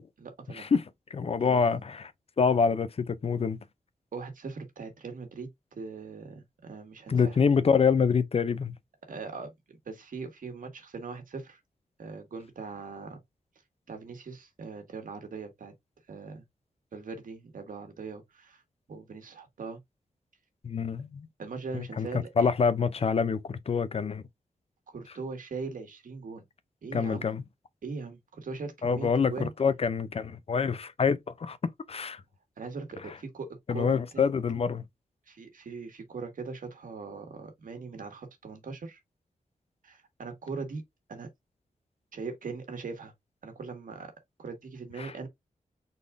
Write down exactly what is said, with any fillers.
لا طبعا. كان موضوع صعب على نفسيتك موت انت. واحد صفر بتاعت ريال مدريد، آه، آه، مش هنساها. الاتنين بتوع ريال مدريد تقريبا. آه، بس في في ماتش خسرنا واحد صفر، آه، جون بتاع بتاع فينيسيوس، آه، اللي هو العرضية بتاعت آه، فالفيردي اللي قبلها عرضية وفينيسيوس حطها. مم. الماتش ده أنا مش كان هنساه. كان صلاح لعب ماتش عالمي وكورتوا كان. كورتوا شايل عشرين جون. ايه يا كمل عم؟ كمل. ايه يا عم، كورتوا شايل اه كمية بقول لك اجوان. كورتوا كان كان واقف في حيطة. انا عايز اقول لك في كو- كان الكورة واقف مثلا، سادد المرمى. في في في كورة كده شاطها ماني من على خط ال تمنتاشر. انا الكورة دي انا شايف كأني انا شايفها. انا كل ما الكورة دي تيجي في دماغي انا